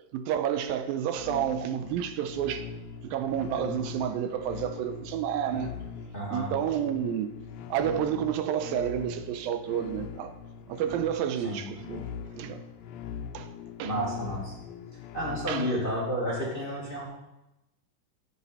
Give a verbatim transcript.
do trabalho de caracterização, como vinte pessoas ficavam montadas em cima dele para fazer a coisa funcionar, né? Ah. Então, aí depois ele começou a falar sério, agradecer o pessoal todo, né? Mas foi, foi engraçadinho, tipo. Massa, massa. Ah, não sabia, tá? Achei que não tinha